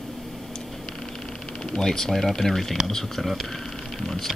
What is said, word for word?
Lights light up and everything. I'll just hook that up in one second.